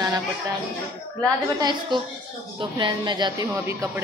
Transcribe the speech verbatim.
जाना पड़ता है, खिला दे बेटा इसको। तो फ्रेंड्स मैं जाती हूँ अभी कपड़े